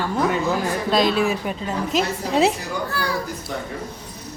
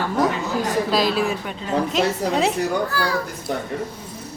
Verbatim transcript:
daily wear పెట్టడానికి అది